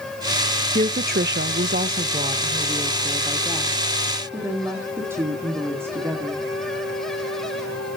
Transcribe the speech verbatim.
Here Patricia was also brought in a wheelchair by Dad, who then left the two invalids together.